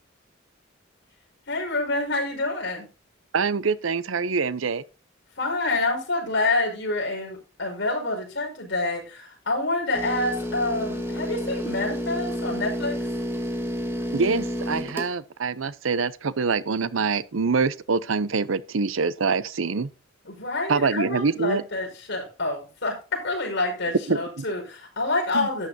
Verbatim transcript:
Hey Ruben, how you doing? I'm good, thanks. How are you, M J? Fine. I'm so glad you were a- available to chat today. I wanted to ask, um, have you seen Manifest on Netflix? Yes, I have. I must say that's probably like one of my most all-time favorite T V shows that I've seen. How Right? about I you? Have you really seen like it? that show. Oh, sorry. I really like that show too. I like all the